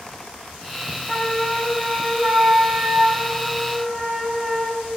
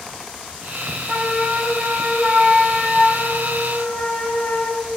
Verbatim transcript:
(no speech)